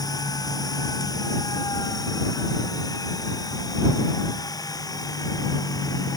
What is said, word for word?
(no speech)